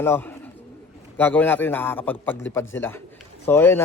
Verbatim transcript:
Ano, gagawin natin yung nakakapagpaglipad sila. So, yun